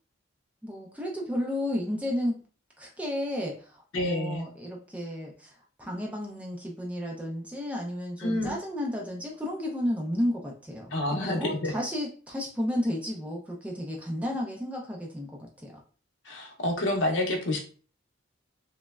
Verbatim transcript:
뭐 그래도 별로 인제는 크게 네. 어 이렇게 방해받는 기분이라든지 아니면 좀 음. 짜증 난다든지 그런 기분은 없는 것 같아요. 아 그냥 '어 네네. 다시, 다시 보면 되지 뭐.' 그렇게 되게 간단하게 생각하게 된 것 같아요. 어 그럼 만약에 보시